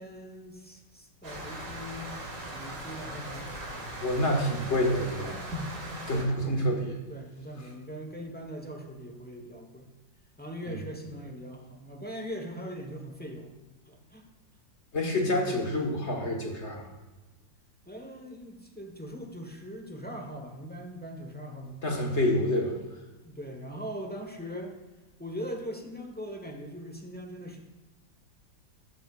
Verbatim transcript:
我那挺贵的，跟普通车比。对，就像跟跟一般的轿车比会比较贵，然后那越野车性能也比较好，啊，关键越野车还有一点就很费油。哎，是加九十五号还是九十二号？呃，九十五、九十、九十二号吧，一般一般九十二号。但很费油，对吧？对，然后当时我觉得这个新疆给我的感觉就是新疆真的是